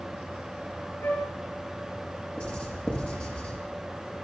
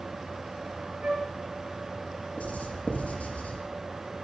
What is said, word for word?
(no speech)